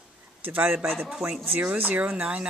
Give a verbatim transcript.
divided by the zero point zero zero nine